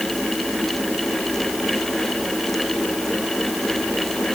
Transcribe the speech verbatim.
(no speech)